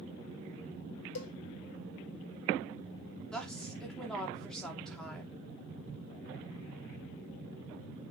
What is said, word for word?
Thus it went on for some time.